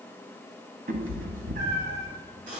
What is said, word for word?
(no speech)